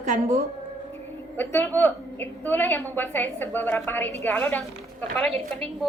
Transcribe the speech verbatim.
Kan Bu? Betul Bu, itulah yang membuat saya beberapa hari ini galau dan kepala jadi pening Bu.